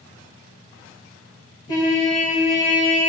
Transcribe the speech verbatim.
(no speech)